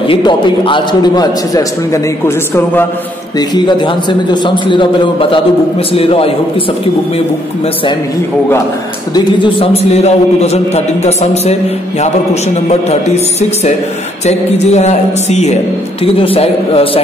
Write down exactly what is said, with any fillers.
ये टॉपिक आज के वीडियो में अच्छे से एक्सप्लेन करने की कोशिश करूंगा। देखिएगा ध्यान से, मैं जो सम्स ले रहा हूँ पहले मैं बता दूं, बुक में से ले रहा हूँ। आई होप कि सबकी बुक में बुक में सेम ही होगा। तो देख लीजिए, सम्स ले रहा हूँ वो दो हज़ार तेरह का सम्स है। यहाँ पर क्वेश्चन नंबर छत्तीस है, चेक कीजिएगा, सी है, ठीक है। जो